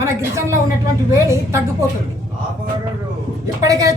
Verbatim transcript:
మన గిరిజనలో ఉన్నటువంటి వేడి తగ్గిపోతుంది. ఎప్పటికైతే